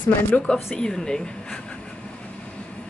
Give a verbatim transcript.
This is my look of the evening.